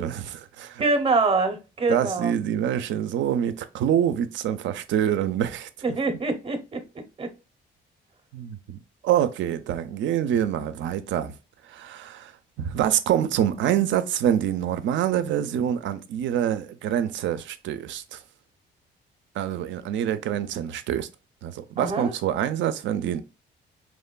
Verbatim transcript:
Genau, dass sie genau. die Menschen so mit Klowitzen verstören möchte. Okay, dann gehen wir mal weiter. Was kommt zum Einsatz, wenn die normale Version an ihre Grenze stößt? Also in, an ihre Grenzen stößt. Also, was kommt Aha. zum Einsatz, wenn die